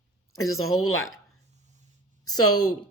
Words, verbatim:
It's just a whole lot. So